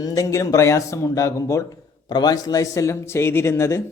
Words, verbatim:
എന്തെങ്കിലും പ്രയാസമുണ്ടാകുമ്പോൾ പ്രവാചകൻ സ്വല്ലല്ലാഹു അലൈഹി വസല്ലം ചെയ്തിരുന്നത്